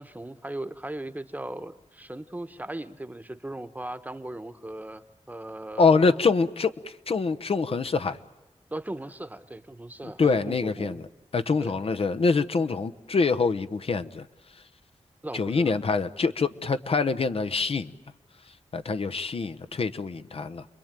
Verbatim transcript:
熊，还有还有一个叫《神偷侠影》，这部是周润发、张国荣和呃。哦，那纵纵纵纵横四海。哦，纵横四海，对，纵横四海。对，那个片子，呃，钟楚红那是那是钟楚红最后一部片子，九一年拍的，就就他拍那片子吸引了，呃，他就吸引了，退出影坛了。